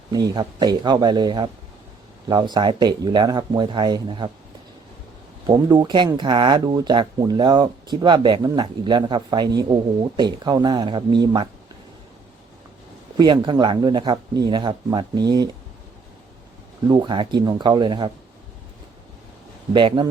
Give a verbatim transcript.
นี่ครับเตะเข้าไปเลยครับเราสายเตะอยู่แล้วนะครับมวยไทยนะครับผมดูแข้งขาดูจากหุ่นแล้วคิดว่าแบกน้ำหนักอีกแล้วนะครับไฟนี้โอ้โหเตะเข้าหน้านะครับมีหมัดเพี้ยงข้างหลังด้วยนะครับนี่นะครับหมัดนี้ลูกหากินของเขาเลยนะครับแบกน้ำ